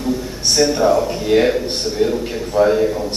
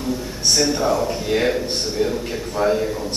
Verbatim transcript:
central, que é o saber o que é que vai acontecer